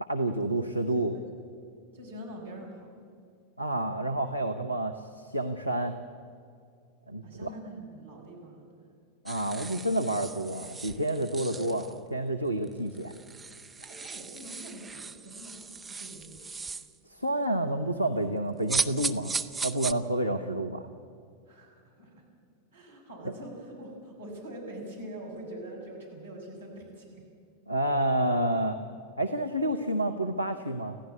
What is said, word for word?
八度九度十度，就喜欢往边上跑啊。然后还有什么香山，嗯，香山那老地方啊，我就真的玩的多，比天津市多得多，天津市就一个蓟县。算啊，怎么不算北京啊？北京十度嘛，那不可能河北省十度吧？好，就我我作为北京人，我会觉得只有城六区算北京。呃，哎，现在是六区吗？不是八区吗？